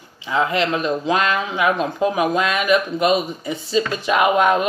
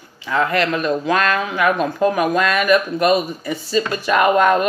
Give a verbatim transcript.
I'll have my little wine. I'm going to pour my wine up and go and sit with y'all while